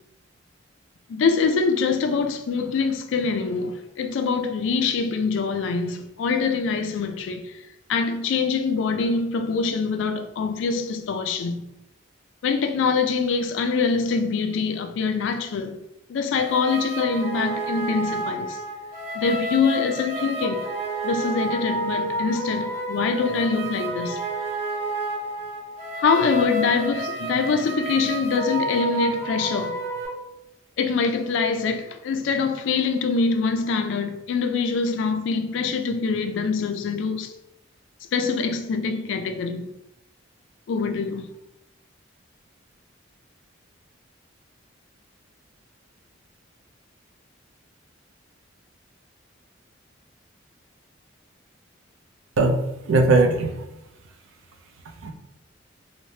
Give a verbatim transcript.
This isn't just about smoothing skin anymore. It's about reshaping jaw lines, altering asymmetry, and changing body proportion without obvious distortion. When technology makes unrealistic beauty appear natural, the psychological impact intensifies. The viewer isn't thinking, this is edited, but instead, why don't I look like this? However, divers- diversification doesn't eliminate pressure, it multiplies it. Instead of failing to meet one standard, individuals now feel pressure to curate themselves into s- specific aesthetic category. Over to you. Definitely.